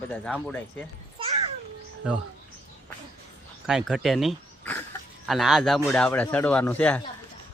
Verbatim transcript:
બધા જાંબુડા છે જો કાંઈ ઘટે નહીં અને આ જાંબુડા આપણે ચડવાનું છે